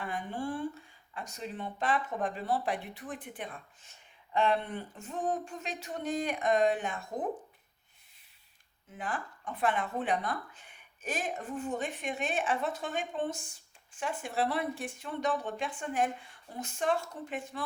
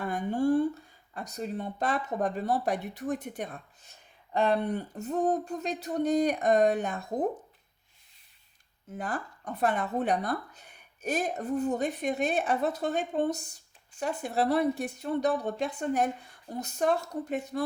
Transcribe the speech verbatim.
un nom, absolument pas, probablement pas du tout, et cetera. Euh, vous pouvez tourner euh, la roue, là, enfin la roue, la main, et vous vous référez à votre réponse. Ça, c'est vraiment une question d'ordre personnel. On sort complètement